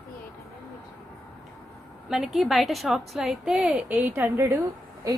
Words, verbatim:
మనకి బయట షాప్స్లో అయితే ఎయిట్ హండ్రెడ్